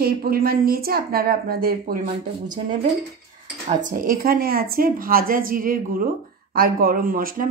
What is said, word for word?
সেই পরিমাণ নিয়েছে, আপনারা আপনাদের পরিমাণটা বুঝে নেবেন। আচ্ছা, এখানে আছে ভাজা জিরের গুঁড়ো আর গরম মশলা,